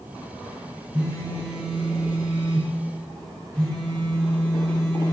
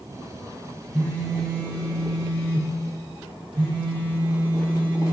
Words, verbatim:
(no speech)